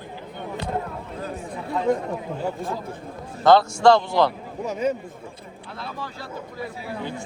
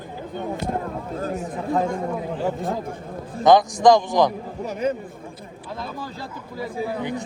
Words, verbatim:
Tarqısı da buzgan.